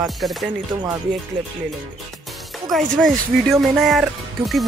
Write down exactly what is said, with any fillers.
बात करते हैं, नहीं तो वहाँ भी एक क्लिप ले लेंगे। तो गाइस भाई इस वीडियो में ना यार, क्योंकि